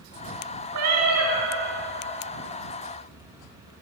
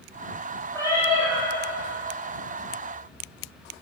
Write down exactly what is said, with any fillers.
(no speech)